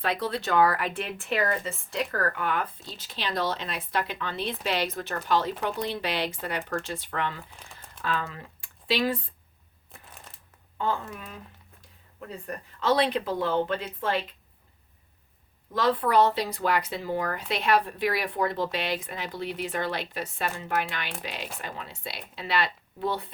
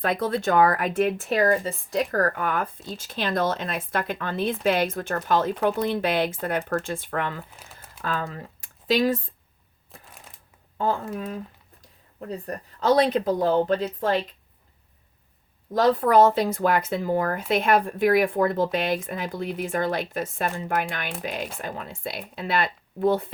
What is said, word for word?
cycle the jar. I did tear the sticker off each candle, and I stuck it on these bags, which are polypropylene bags that I've purchased from um, things, um, what is it? I'll link it below, but it's like Love for All Things Wax and More. They have very affordable bags, and I believe these are like the seven by nine bags, I want to say, and that will fit